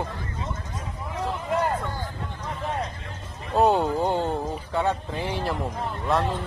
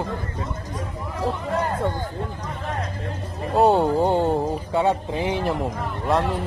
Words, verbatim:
Ô, ô, os caras treinam, mano. Lá no